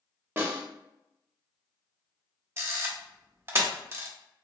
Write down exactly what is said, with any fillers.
(no speech)